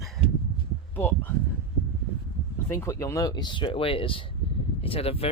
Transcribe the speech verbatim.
But I think what you'll notice straight away is it had a very